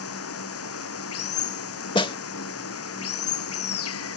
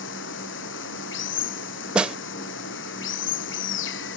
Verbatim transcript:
(no speech)